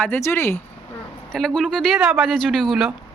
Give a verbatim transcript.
বাজে চুড়ি? তাহলে গুলুকে দিয়ে দাও বাজে চুড়িগুলো।